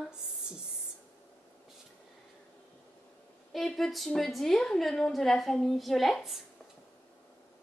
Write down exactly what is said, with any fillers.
six. Et peux-tu me dire le nom de la famille Violette ?